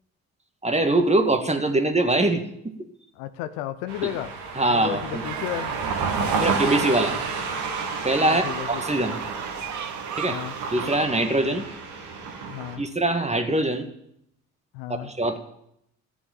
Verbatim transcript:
अरे रुक रुक, ऑप्शन तो देने दे भाई। अच्छा अच्छा, ऑप्शन भी देगा। ठीक है हाँ। तो पूछिए यार। केबीसी वाला। पहला है ठीक है ठीक। ऑक्सीजन। ठीक है। हाँ दूसरा है नाइट्रोजन। हाँ तीसरा है हाइड्रोजन। और हाँ। चौथा